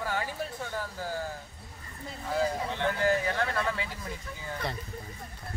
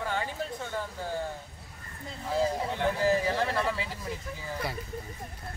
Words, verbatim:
அப்புறம் அனிமல்ஸோட அந்த எல்லாமே நல்லா மெயின்டைன் பண்ணி வச்சிருக்கீங்க. Thank you thank you.